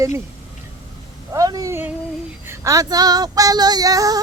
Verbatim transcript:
àtàn pẹ́ ló yẹ.